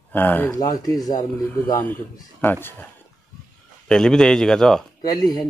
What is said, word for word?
हाँ एक लाख तीस हजार मिली दो दाम के। अच्छा पहली भी दे जगह तो पहली है